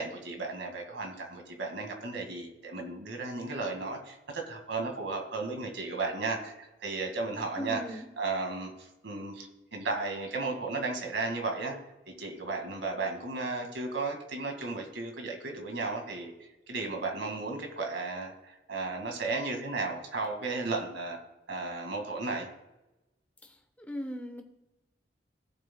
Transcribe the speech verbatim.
của chị bạn nè, về cái hoàn cảnh của chị bạn đang gặp vấn đề gì để mình đưa ra những cái lời nói nó thích hợp hơn, nó phù hợp hơn với người chị của bạn nha. Thì, ờ, cho mình hỏi nha, Ừm. ờm, ừm, hiện tại cái mâu thuẫn nó đang xảy ra như vậy á, thì chị của bạn và bạn cũng, ơ, chưa có cái tiếng nói chung và chưa có giải quyết được với nhau á, thì cái điều mà bạn mong muốn kết quả, à, nó sẽ như thế nào sau cái lần, ờ, à, mâu thuẫn này? Ừm.